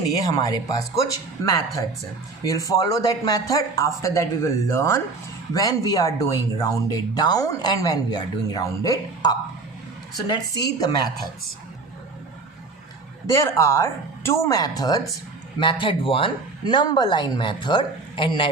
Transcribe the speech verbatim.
ये हमारे पास कुछ methods हैं. We will follow that method. After that we will learn when we are doing rounded down and when we are doing rounded up. So let's see the methods. There are two methods. Method one, number line method, and